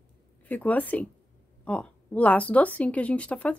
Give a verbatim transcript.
Ficou assim, ó, o laço docinho que a gente tá fazendo.